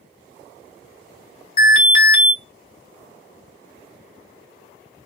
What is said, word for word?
(no speech)